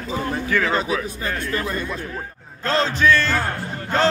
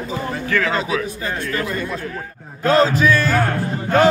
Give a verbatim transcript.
Get it real quick. Go, G! Go!